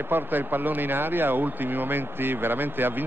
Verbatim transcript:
Porta il pallone in aria, ultimi momenti veramente avvincenti.